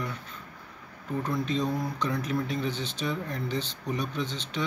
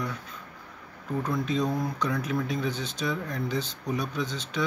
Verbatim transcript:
two twenty ohm current limiting resistor and this pull up resistor.